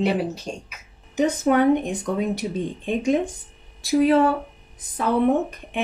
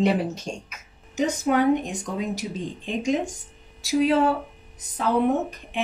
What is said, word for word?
lemon cake. This one is going to be eggless. To your sour milk